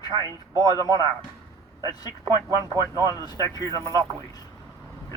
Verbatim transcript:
changed by the monarch. That's six point one point nine of the Statute of Monopolies.